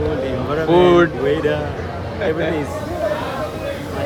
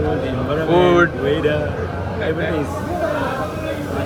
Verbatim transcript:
food, everything is